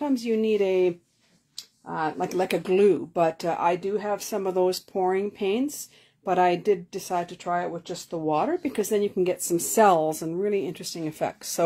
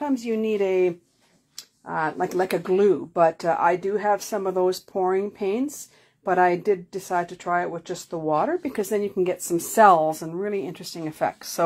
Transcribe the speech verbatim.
Sometimes you need a, uh, like, like a glue, but uh, I do have some of those pouring paints, but I did decide to try it with just the water because then you can get some cells and really interesting effects. So